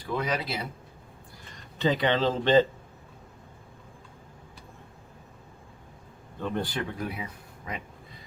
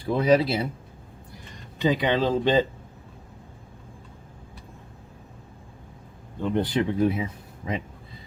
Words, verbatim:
Go ahead again. Take our little bit, a little bit of super glue here, right?